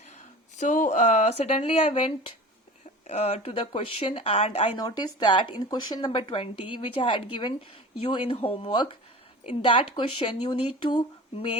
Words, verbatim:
So uh, suddenly I went uh, to the question, and I noticed that in question number twenty, which I had given you in homework, in that question you need to make